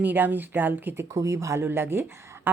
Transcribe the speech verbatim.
নিরামিষ ডাল খেতে খুবই ভালো লাগে।